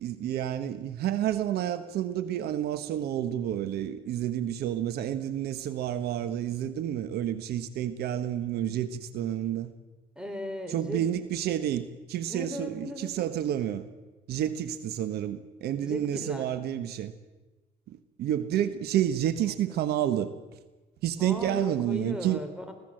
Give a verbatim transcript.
Yani her, her zaman hayatımda bir animasyon oldu böyle. İzlediğim bir şey oldu. Mesela End'in Nesi Var vardı. İzledin mi? Öyle bir şey hiç denk geldi mi bilmiyorum. Jetix döneminde. Ee, Çok Jet, bilindik bir şey değil. Kimseye ne demek ne kimse demek? hatırlamıyor. Jetix'ti sanırım. Endinin Nesi Jetgiller. Var diye bir şey. Yok direkt şey Jetix bir kanaldı. Hiç denk Aa yok gelmedin mi? Ki hayır.